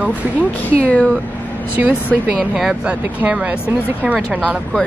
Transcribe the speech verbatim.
So freaking cute. She was sleeping in here, but the camera, as soon as the camera turned on, of course,